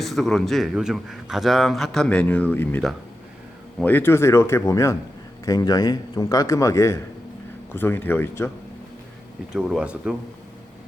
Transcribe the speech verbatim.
있어서 그런지 요즘 가장 핫한 메뉴입니다. 어, 이쪽에서 이렇게 보면 굉장히 좀 깔끔하게 구성이 되어 있죠. 이쪽으로 와서도